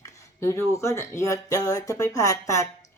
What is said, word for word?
อยู่ๆก็อยากจะจะไปผ่าตัด